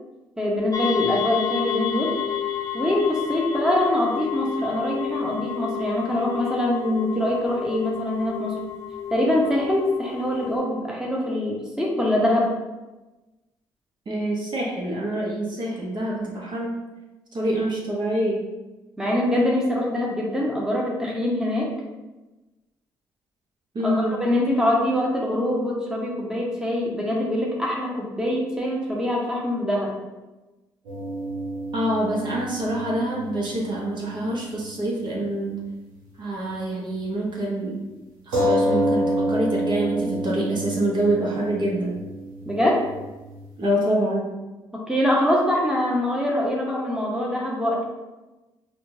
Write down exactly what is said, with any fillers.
بالنسبه للاسبوع بتوع اليومين دول. وفي الصيف بقى نقضيه في مصر، انا رايي ان احنا نقضيه في مصر. يعني ممكن اروح مثلا، انت رايك اروح ايه مثلا هنا في مصر؟ تقريبا ساحل. الساحل هو اللي الجو بيبقى حلو في الصيف، ولا دهب؟ آه، الساحل، انا رأيي الساحل ده هتبقى حر بطريقة مش طبيعية. مع ان بجد نفسي اروح دهب جدا، اجرب التخييم هناك، اجرب امم ان انت تقعدي وقت الغروب وتشربي كوبايه شاي. بجد بيقولك احلى كوبايه شاي بتشربيها على الفحم في دهب. اه، بس انا الصراحة دهب شتاء، ما تروحيهاش في الصيف لان آه يعني ممكن خلاص ممكن تفكري ترجعي وانتي في الطريق، اساسا الجو يبقى حر جدا. بجد. اه طبعا. اوكي، لا خلاص بقى احنا نغير راينا بقى من موضوع دهب وقت